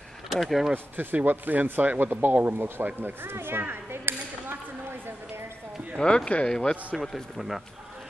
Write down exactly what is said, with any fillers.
Okay, I'm going to see what the inside, what the ballroom looks like next. Oh, yeah, they've been making lots of noise over there. So. Okay, let's see what they're doing now.